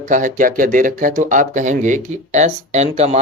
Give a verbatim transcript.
रखा है, क्या क्या दे रखा है, तो आप कहेंगे कि एस एन का मान